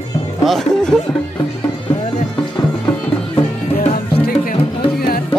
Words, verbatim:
हाँ